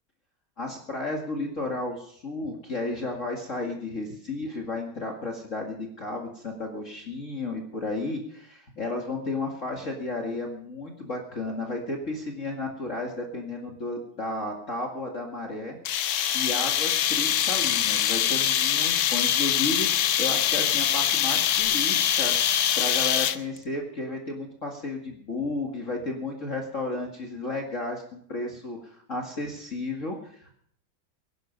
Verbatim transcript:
As praias do litoral sul, que aí já vai sair de Recife, vai entrar para a cidade de Cabo de Santo Agostinho e por aí, elas vão ter uma faixa de areia muito bacana, vai ter piscininhas naturais dependendo do- da tábua da maré e águas cristalinas, vai ser muito bom. Inclusive, eu acho que é assim, a parte mais turística para a galera conhecer, porque aí vai ter muito passeio de bug, vai ter muitos restaurantes legais com preço acessível.